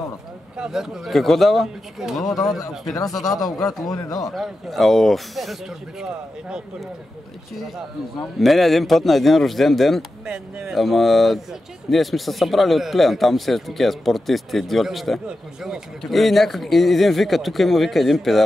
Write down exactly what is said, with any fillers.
Какво дава? Много дава, петна са дава да оград луни дава. Оф. Мен един път на един рожден ден, ама ние сме се събрали от Плен, там са такива спортисти, идиотчета. И някак един вика, тук има вика един педар.